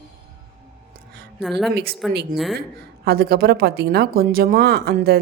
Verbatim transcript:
நல்லா மிக்ஸ் பண்ணிக்கங்க. அதுக்கப்புறம் பார்த்திங்கன்னா கொஞ்சமாக அந்த